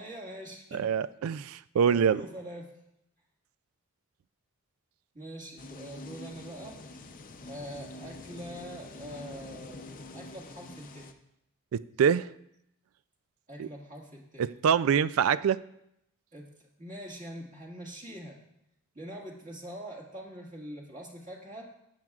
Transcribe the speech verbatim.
هي ماشي. آه، قول يلا. حروف ألف. ماشي، آه، دور أنا بقى. آه، أكلة آه، أكلة بحرف الت. الت. أكلة بحرف الت. التمر ينفع أكلة؟ الت- ماشي، هن- هنمشيها. لأنها بت- بس هو التمر في, ال... في الأصل فاكهة.